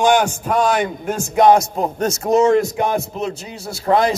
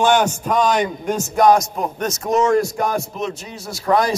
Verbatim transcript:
last time this gospel, this glorious gospel of Jesus Christ